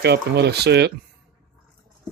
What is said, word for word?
up and let it sit.